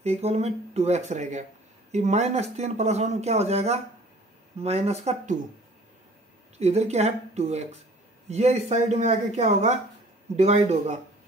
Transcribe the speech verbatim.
Equal में to x रह गया। ये माइनस तीन प्लस वन क्या हो जाएगा, माइनस का टू, इधर क्या है टू एक्स। ये इस साइड में आके क्या होगा, डिवाइड होगा,